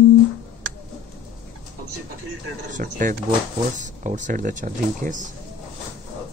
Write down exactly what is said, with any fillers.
So take both poles outside the charging case.